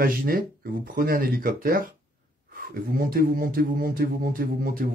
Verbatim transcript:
Imaginez que vous prenez un hélicoptère et vous montez, vous montez, vous montez, vous montez, vous montez, vous